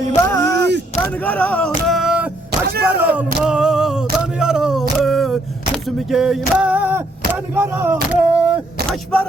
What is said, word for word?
Ben karalı, ekber olmadan yaralı. Üstümü giyme, ben karalı, ekber